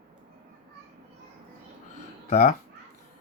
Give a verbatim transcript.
Tá?